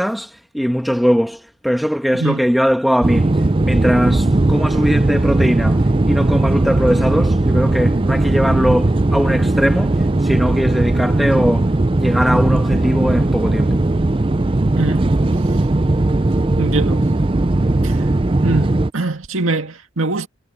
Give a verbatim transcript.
y muchos huevos, pero eso porque es lo que yo he adecuado a mí. Mientras comas suficiente proteína y no comas ultraprocesados, yo creo que no hay que llevarlo a un extremo si no quieres dedicarte o llegar a un objetivo en poco tiempo. Mm. Entiendo. Mm. Sí, me, me gusta